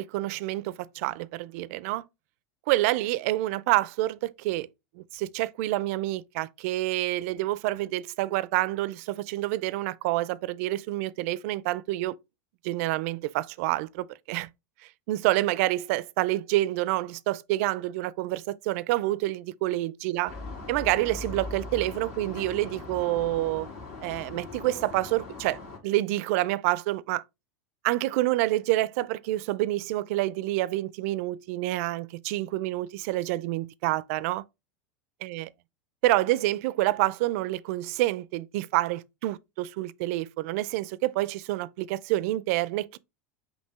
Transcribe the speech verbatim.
riconoscimento facciale per dire, no, quella lì è una password che, mhmm, se c'è qui la mia amica che le devo far vede sta guardando le sto facendo vedere una cosa per dire sul mio telefono, intanto io generalmente faccio altro perché non so, lei magari sta sta leggendo, no, gli sto spiegando di una conversazione che ho avuto e gli dico: "Leggila", e magari le si blocca il telefono, quindi io le dico, ehm: "Metti questa password qui", cioè le dico la mia password, ma anche con una leggerezza perché io so benissimo che lei di lì a venti minuti, neanche, cinque minuti se l'è già dimenticata, no, ehm, però ad esempio quella password non le consente di fare tutto sul telefono, nel senso che poi ci sono applicazioni interne che